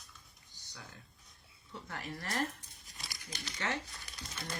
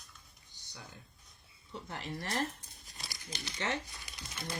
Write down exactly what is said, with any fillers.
So put that in there. There we go. And then